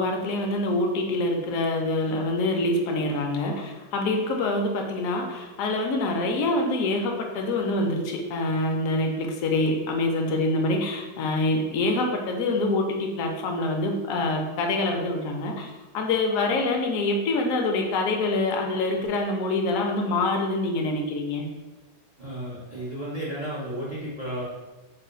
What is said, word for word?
வாரத்திலே வந்து அந்த ஓடிடியில் இருக்கிற இதில் வந்து ரிலீஸ் பண்ணிடுறாங்க. அப்படி இருக்கப்போ வந்து பார்த்திங்கன்னா அதில் வந்து நிறையா வந்து ஏகப்பட்டது வந்து வந்துருச்சு. இந்த நெட்ஃப்ளிக்ஸ் சரி, அமேசான் சரி, இந்த மாதிரி ஏகப்பட்டது வந்து ஓடிடி பிளாட்ஃபார்மில் வந்து கதைகளை வந்து விடுறாங்க. அந்த வரையில் நீங்கள் எப்படி வந்து அதோடைய கதைகள், அதில் இருக்கிற அந்த மொழி இதெல்லாம் வந்து மாறுதுன்னு நீங்கள் நினைக்கிறீங்க? இது வந்து என்னன்னா, அந்த ஓடிடி